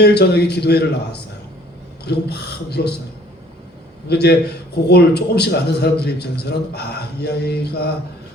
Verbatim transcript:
내일 저녁에 기도회를 나왔어요. 그리고 막 울었어요. 근데 이제 그걸 조금씩 아는 사람들의 입장에서는 아, 이 아이가